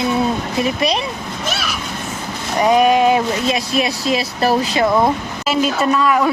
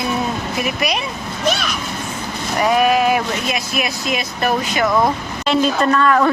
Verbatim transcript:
In Philippines? Yes. Eh, yes, yes, yes daw siya, oh. And dito na nga